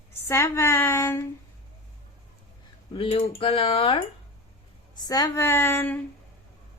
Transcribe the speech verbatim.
seven. Blue color, seven.